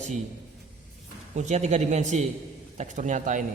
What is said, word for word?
Kuncinya tiga dimensi tekstur nyata ini.